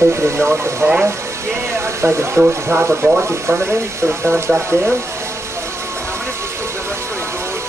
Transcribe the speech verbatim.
Keeping him nice and high. Making sure his half a bike in front of him so he can't duck down.